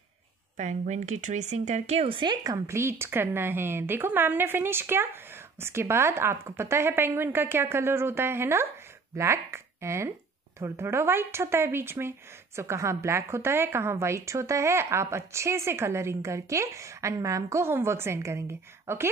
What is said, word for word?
Penguin की tracing करके उसे कंप्लीट करना है। देखो मैम ने फिनिश किया। उसके बाद आपको पता है पेंगुइन का क्या कलर होता है ना, ब्लैक एंड थोड़ा थोड़ा वाइट होता है बीच में। सो so, कहाँ ब्लैक होता है कहाँ वाइट होता है, आप अच्छे से कलरिंग करके एंड मैम को होमवर्क सेंड करेंगे। Okay okay?